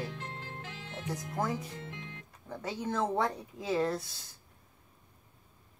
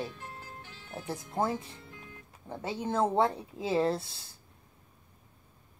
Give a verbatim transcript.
at this point, and I bet you know what it is.